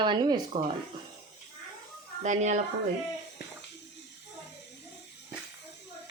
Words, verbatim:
అవన్నీ వేసుకోవాలి. ధనియాల పొడి,